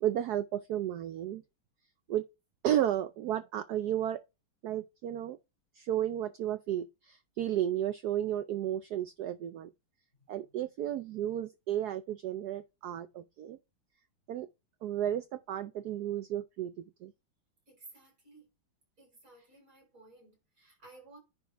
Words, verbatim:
with the help of your mind, with what are, you are like, you know, showing what you are feel, feeling, you are showing your emotions to everyone. And if you use A I to generate art, okay, then where is the part that you use your creativity? Exactly. Exactly my point. I was